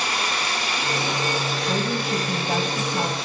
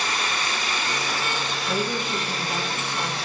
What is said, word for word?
Heute ist es ein ganzer Tag.